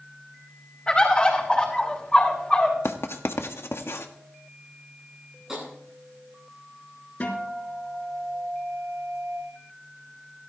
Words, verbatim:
(no speech)